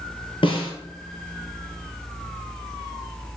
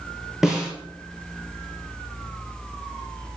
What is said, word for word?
(no speech)